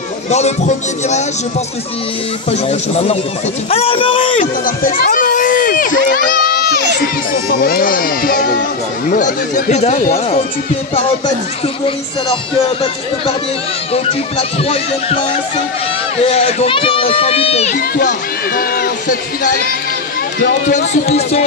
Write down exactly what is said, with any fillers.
Dans le premier virage, je pense que c'est pas juste la chanson de cette équipe. Allez, Amaury! La deuxième place sera occupée par Baptiste Maurice, alors que Baptiste Barbier occupe la troisième place. Et donc, sans doute, victoire dans cette finale de Antoine Souplisson.